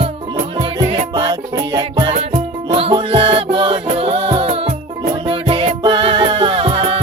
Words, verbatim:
মনুরে পাখি একবার মহল্লা বলো।